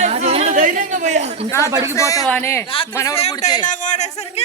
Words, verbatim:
బడికి పోతావానే మనవడు పుడితే